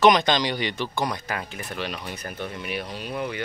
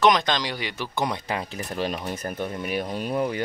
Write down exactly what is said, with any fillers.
¿Cómo están, amigos de YouTube? ¿Cómo están? Aquí les saludo, y sean todos bienvenidos a un nuevo video.